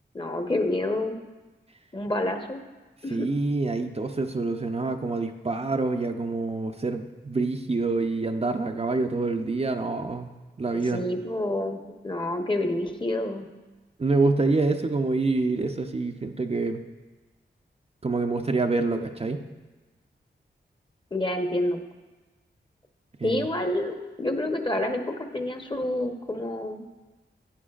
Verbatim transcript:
No, qué miedo. Un balazo. Sí, ahí todo se solucionaba como a disparos, ya como ser brígido y andar a caballo todo el día, no, la vida. Sí, po. No, qué brígido. Me gustaría eso, como ir, eso sí, siento que, como que me gustaría verlo, ¿cachai? Ya entiendo. Sí, Eh, igual, yo creo que todas las épocas tenían su, como,